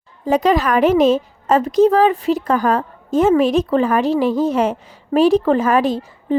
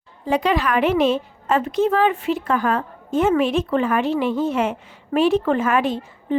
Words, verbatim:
लकड़हारे ने अब की बार फिर कहा, यह मेरी कुल्हाड़ी नहीं है, मेरी कुल्हाड़ी